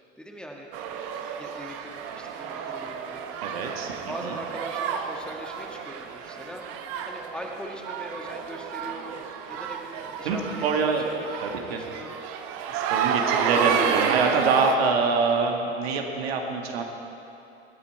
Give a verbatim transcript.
Dedim yani yemekleri işte Evet. Bazen arkadaşlarımla sosyalleşmeye çıkıyorum mesela. Hani alkol içmemeye özen gösteriyorum. Ya da ne bileyim. Tüm spor yarışmaları tabii ki. Sporun getirileri, hayata daha eee, ne, yap, ne yaptığın için